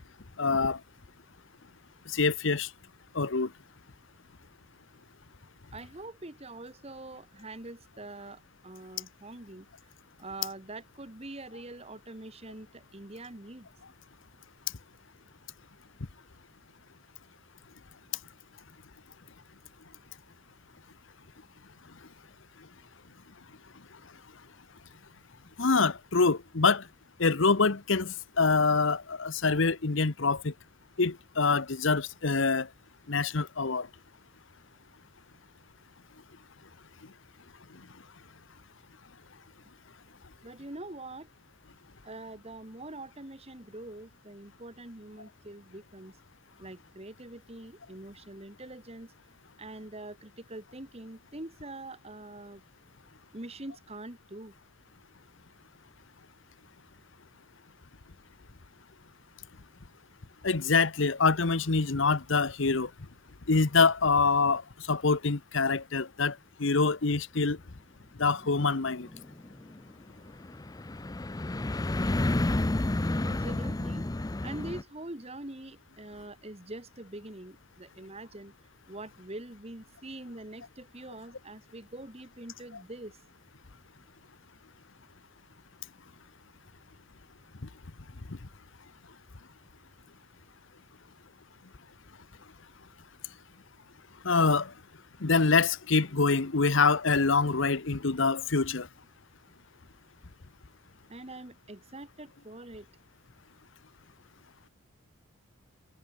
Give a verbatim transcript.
uh, safest route. I hope it also handles the uh, honking. Uh, that could be a real automation t- India needs. Ah, true. But a robot can uh, survey Indian traffic. It uh, deserves a national award. But you know what? Uh, the more automation grows, the important human skills becomes like creativity, emotional intelligence, and uh, critical thinking. Things uh, uh, machines can't do. Exactly. Automation is not the hero. Is the uh, supporting character. That hero is still the human mind. Absolutely. And this whole journey uh, is just a beginning. The imagine what will we see in the next few hours as we go deep into this. Uh, then let's keep going. We have a long ride into the future. And I'm excited for it.